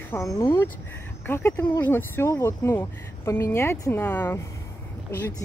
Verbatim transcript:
Фануть. Как это можно все вот, ну, поменять на житие?